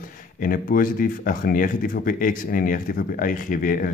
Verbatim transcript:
en 'n positief, 'n negatief op die X en 'n negatief op die Y gee weer